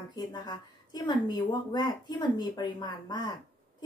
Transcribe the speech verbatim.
คิดนะคะที่มันมีวอกแวกที่มันมีปริมาณมาก